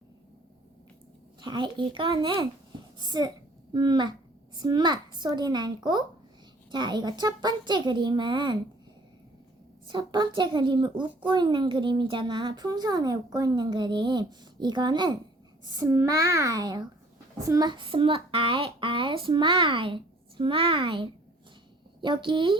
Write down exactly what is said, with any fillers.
자, 이거는 스, 마, 스마 소리 나고, 자, 이거 첫 번째 그림은, 첫 번째 그림은 웃고 있는 그림이잖아. 풍선에 웃고 있는 그림. 이거는 smile. 스마, 스마, I, I, smile. smile. 여기